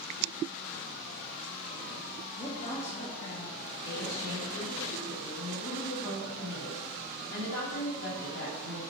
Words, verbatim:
And the doctor was left at that point.